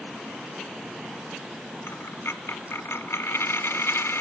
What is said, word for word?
(no speech)